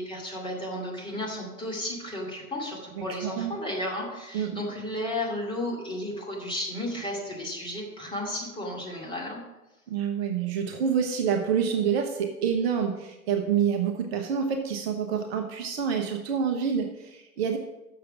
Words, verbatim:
Les perturbateurs endocriniens sont aussi préoccupants, surtout pour les D'accord. enfants d'ailleurs, hein. Mmh. Donc l'air, l'eau et les produits chimiques restent les sujets principaux en général, hein. Ah ouais, mais je trouve aussi la pollution de l'air, c'est énorme. Il y a mais il y a beaucoup de personnes, en fait, qui se sentent encore impuissants et surtout en ville. Il y a des